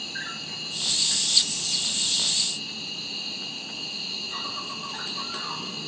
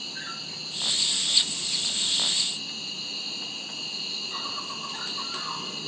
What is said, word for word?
(no speech)